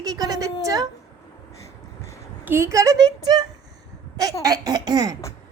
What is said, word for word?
কি করে দিচ্ছ কি করে দিচ্ছ